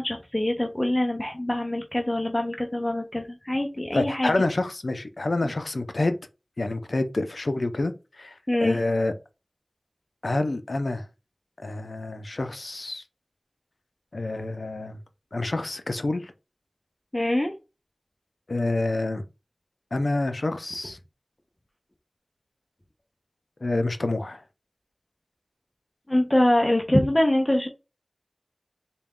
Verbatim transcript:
شخصيتك قول لي انا بحب اعمل كذا ولا بعمل كذا ولا بعمل كذا، عادي طيب اي هل انا حاجة. شخص ماشي هل انا شخص مجتهد، يعني مجتهد في شغلي وكده؟ امم آه هل انا آه شخص آه انا شخص كسول؟ امم آه انا شخص آه مش طموح. انت الكذبة ان انت ش...